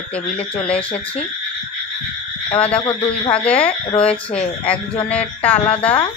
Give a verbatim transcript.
টেবিলে চলে এসেছি। এবার দেখো দুই ভাগে রয়েছে, একজনেরটা আলাদা